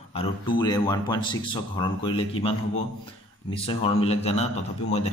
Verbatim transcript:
আৰু two ৰে one point six ক হৰণ কৰিলে কিমান হ'ব নিশ্চয় হৰণ বিলাক জানা তথাপি মই